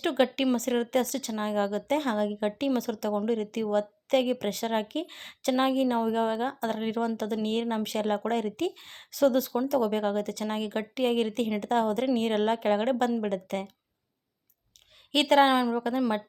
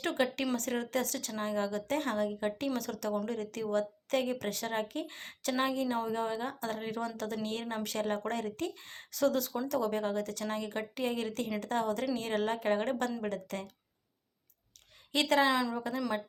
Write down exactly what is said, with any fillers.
ಎಷ್ಟು ಗಟ್ಟಿ ಮೊಸರು ಇರುತ್ತೆ ಅಷ್ಟು ಚೆನ್ನಾಗಿ ಆಗುತ್ತೆ. ಹಾಗಾಗಿ ಗಟ್ಟಿ ಮೊಸರು ತೊಗೊಂಡು ಈ ರೀತಿ ಒತ್ತಾಗಿ ಪ್ರೆಷರ್ ಹಾಕಿ ಚೆನ್ನಾಗಿ ನಾವು ಇವಾಗ ಅದರಲ್ಲಿರುವಂಥದ್ದು ನೀರಿನ ಅಂಶ ಎಲ್ಲ ಕೂಡ ಈ ರೀತಿ ಸೋದಿಸ್ಕೊಂಡು ತೊಗೋಬೇಕಾಗುತ್ತೆ. ಚೆನ್ನಾಗಿ ಗಟ್ಟಿಯಾಗಿ ಈ ರೀತಿ ಹಿಂಡ್ತಾ ಹೋದರೆ ನೀರೆಲ್ಲ ಕೆಳಗಡೆ ಬಂದುಬಿಡುತ್ತೆ. ಈ ಥರ ಮಾಡ್ಬೇಕಂದ್ರೆ ಮಟ್